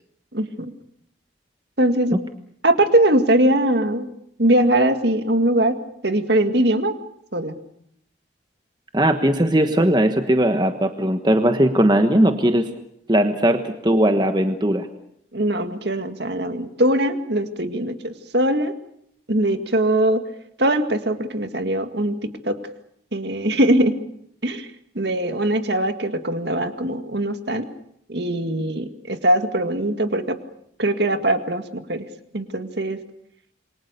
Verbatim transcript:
Ujú. Entonces, aparte me gustaría viajar así a un lugar de diferente idioma sola. Ah, ¿piensas ir sola? Eso te iba a, a preguntar. ¿Vas a ir con alguien o quieres lanzarte tú a la aventura? No, me quiero lanzar a la aventura, lo estoy viendo yo sola. De hecho, todo empezó porque me salió un TikTok eh, de una chava que recomendaba como un hostal y estaba súper bonito porque creo que era para puras mujeres. Entonces